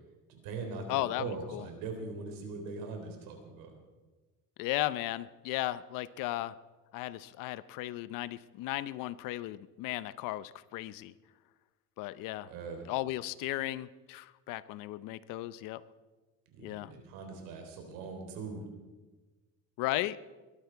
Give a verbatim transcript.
Japan not that Oh, that would be far, so I cool. definitely wanna see what they Honda's talking about. Yeah, man. Yeah, like, uh, I had this I had a Prelude, ninety ninety-one Prelude. Man, that car was crazy. But yeah, Uh all-wheel steering, back when they would make those, yep. Yeah, Yeah. and Hondas last so long too. Right?